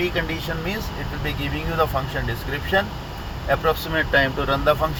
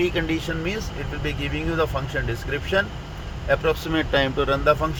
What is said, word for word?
Precondition means it will be giving you the function description, approximate time to run the function.